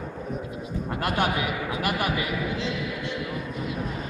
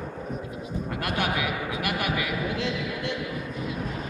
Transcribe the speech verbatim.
Andate, andate.